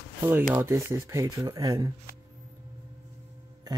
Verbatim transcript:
Hello y'all, this is Pedro, and